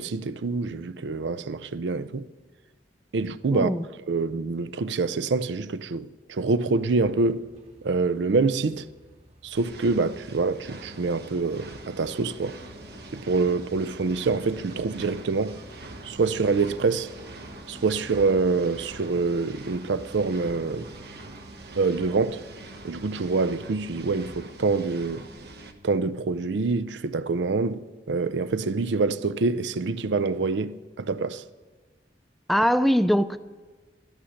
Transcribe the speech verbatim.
site et tout, j'ai vu que voilà, ça marchait bien et tout. Et du coup, bah, en Oh, fait, euh, le truc, c'est assez simple, c'est juste que tu, tu reproduis un peu euh, le même site, sauf que bah, tu, voilà, tu, tu mets un peu euh, à ta sauce, quoi. Et pour le, pour le fournisseur, en fait, tu le trouves directement, soit sur AliExpress, soit sur, euh, sur euh, une plateforme euh, euh, de vente. Et du coup, tu vois avec lui, tu dis, ouais, il me faut tant de, tant de produits, et tu fais ta commande. Euh, et en fait, c'est lui qui va le stocker et c'est lui qui va l'envoyer à ta place. ah oui, donc